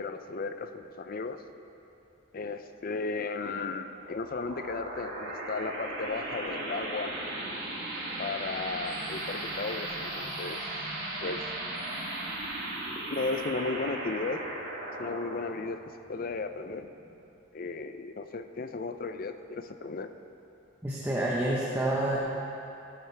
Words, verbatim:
a las albercas con tus amigos. Este, y no solamente quedarte donde está la parte baja del agua para evitar que te ahogues. Entonces, pues, la verdad es una muy buena actividad, es una muy buena habilidad que se puede aprender. Eh, no sé, ¿tienes alguna otra habilidad que quieras aprender? Este, ahí está